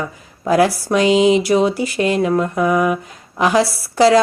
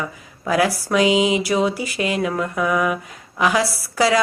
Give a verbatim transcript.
परस्मै ज्योतिषे नमः। अहस्करा